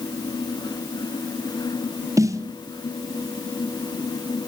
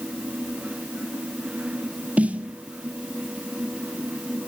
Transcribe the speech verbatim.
(no speech)